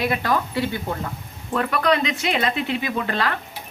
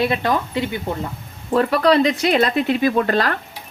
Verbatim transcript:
வேகட்டும், திருப்பி போடலாம். ஒரு பக்கம் வந்துருச்சு, எல்லாத்தையும் திருப்பி போட்டுடலாம்.